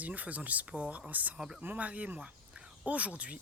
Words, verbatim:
Nous faisons du sport ensemble, mon mari et moi. Aujourd'hui,